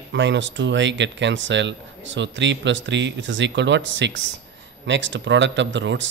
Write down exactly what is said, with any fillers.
minus two i get cancelled. So three plus three, which is equal to what? six. Next, product of the roots.